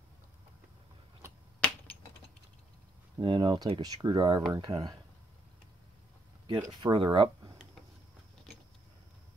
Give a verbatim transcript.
Then I'll take a screwdriver and kind of get it further up.